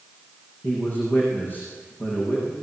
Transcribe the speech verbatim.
He was a witness, but a witness